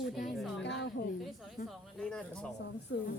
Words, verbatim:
ได้เก้าหกนี่น่าจะสองสองศูนย์